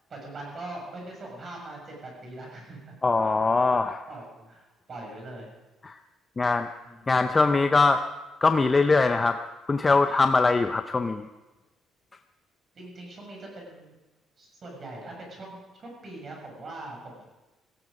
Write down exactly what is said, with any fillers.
ปัจจุบันก็ไม่ได้ส่งภาพมาเจ็ดแปดปีแล้วอ๋อปล่อยปล่อยไปเลยงานงานช่วงนี้ก็ก็มีเรื่อยๆนะครับคุณเชลทำอะไรอยู่ครับช่วงนี้จริงๆช่วงนี้จะเป็นส่วนใหญ่ถ้าเป็นช่วงช่วงปีนี้ผมว่าผม